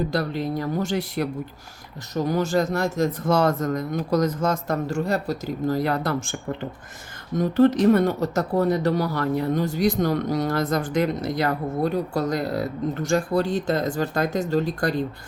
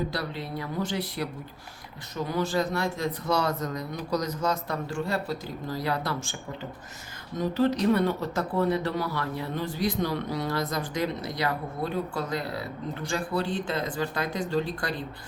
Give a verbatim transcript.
давлення, може ще бути, що може, знаєте, зглазили. Ну, коли зглаз там друге потрібно, я дам шепоток. Ну, тут іменно от такого недомагання. Ну, звісно, завжди я говорю, коли дуже хворієте, звертайтесь до лікарів.